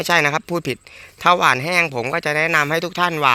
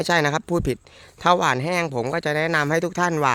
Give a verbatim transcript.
ไม่ใช่นะครับพูดผิดถ้าหวานแห้งผมก็จะแนะนำให้ทุกท่านหวาน